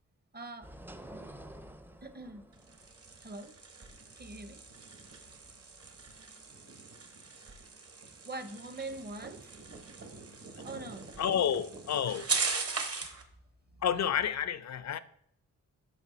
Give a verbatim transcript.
Uh, hello? Can you hear me? What woman want? Oh no. Oh, oh, oh no! I didn't. I didn't. I, I